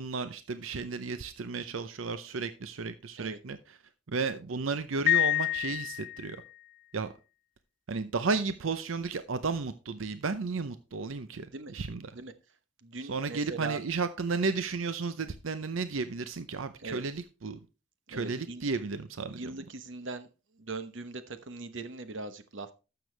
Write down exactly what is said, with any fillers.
Bunlar işte bir şeyleri yetiştirmeye çalışıyorlar sürekli sürekli Evet. sürekli. Ve bunları görüyor olmak şeyi hissettiriyor. Ya hani daha iyi pozisyondaki adam mutlu değil. Ben niye mutlu olayım ki Değil mi? işimde? Değil mi? Dün Sonra gelip hani mesela iş hakkında ne düşünüyorsunuz dediklerinde ne diyebilirsin ki? Abi evet, kölelik bu. evet, Kölelik bin diyebilirim sadece buna. yıllık izinden döndüğümde takım liderimle birazcık laf